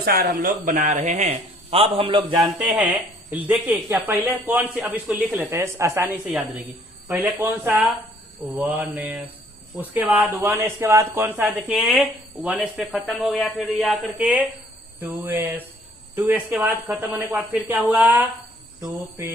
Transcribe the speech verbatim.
अनुसार हम लोग बना रहे हैं। अब हम लोग जानते हैं, देखिए क्या पहले कौन सी, अब इसको लिख लेते हैं आसानी से याद रहेगी। पहले कौन सा, वन एस, उसके बाद वन एस के बाद कौन सा, देखिए वन एस पे खत्म हो गया, फिर ये आकर के टू एस, टू एस के बाद खत्म होने के बाद फिर क्या हुआ, टू पे